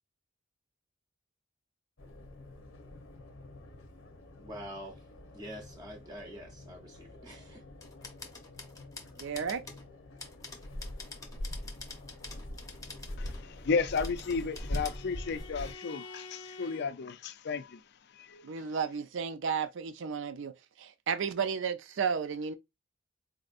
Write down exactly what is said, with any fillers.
Well, yes, I uh, yes, I receive it. Derek? Yes, I receive it, and I appreciate y'all too. Truly, I do. Thank you. We love you. Thank God for each and one of you. Everybody that sewed, and you